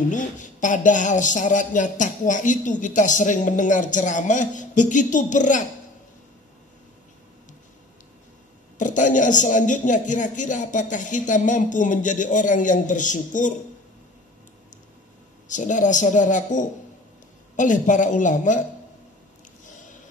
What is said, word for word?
Dulu padahal syaratnya takwa itu kita sering mendengar ceramah begitu berat. Pertanyaan selanjutnya, kira-kira apakah kita mampu menjadi orang yang bersyukur? Saudara-saudaraku, oleh para ulama